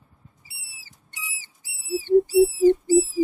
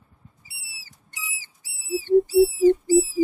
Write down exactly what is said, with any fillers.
(no speech)